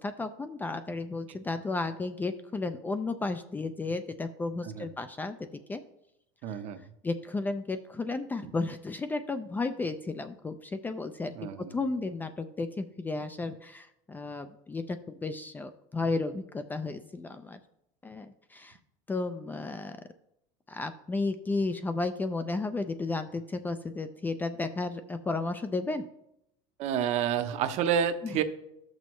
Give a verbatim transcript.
কথা তখন তাড়াতাড়ি বলছে, "দাদু আগে গেট খোলেন অন্য পাশ দিয়ে যেয়ে যেটা হ্যাঁ, প্রভোস্টের হ্যাঁ। বাসা যেদিকে। হ্যাঁ, হ্যাঁ। গেট খোলেন, গেট খোলেন।" তারপরে তো সেটা একটা ভয় পেয়েছিলাম খুব। সেটা বলছি আরকি। হ্যাঁ, হ্যাঁ। প্রথম দিন নাটক দেখে ফিরে আসার আ ইয়েটা খুব বেশ ভয়ের অভিজ্ঞতা হয়েছিল আমার। হ্যাঁ? তো আ আপনি কি সবাইকে মনে হবে যে একটু জানতে ইচ্ছে করছে যে থিয়েটার দেখার আ পরামর্শ দেবেন? অ্যা আসলে হুম। থিয়ে